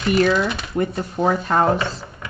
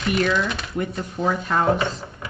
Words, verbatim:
here with the fourth house